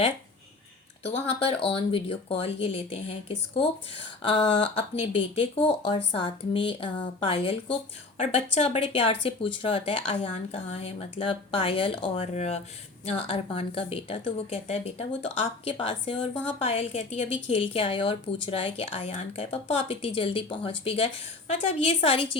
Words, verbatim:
है। तो वहाँ पर ऑन वीडियो कॉल ये लेते हैं किसको, आ, अपने बेटे को और साथ में आ, पायल को। और बच्चा बड़े प्यार से पूछ रहा होता है आयान कहाँ है, मतलब पायल और अरमान का बेटा। तो वो कहता है बेटा वो तो आपके पास है। और वहाँ पायल कहती है अभी खेल के आया और पूछ रहा है कि आयान का है। पप्पा आप इतनी जल्दी पहुँच भी गए। मतलब ये सारी चीज़